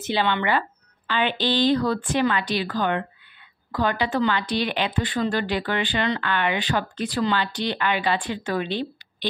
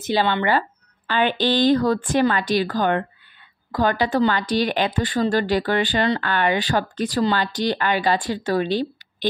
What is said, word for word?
ছিলাম আমরা। আর এই হচ্ছে মাটির ঘর, ঘরটা তো মাটির, এত সুন্দর ডেকোরেশন আর সব কিছু মাটি আর গাছের তৈরি।